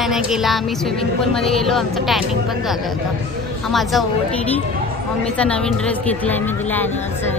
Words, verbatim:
नाही गेला आम्ही स्विमिंग पूलमध्ये गेलो, आमचं टॅनिंग पण झालं होतं. हा माझा ओ टी डी, मम्मीचा नवीन ड्रेस घेतला आहे मी तिला ॲनिव्हर्सरी.